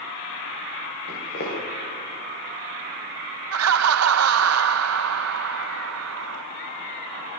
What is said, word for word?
(no speech)